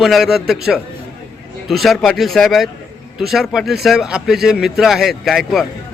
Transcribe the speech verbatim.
नगराध्यक्ष तुषार पाटील साहेब आहेत. तुषार पाटील साहेब आपले जे मित्र आहेत गायकवाड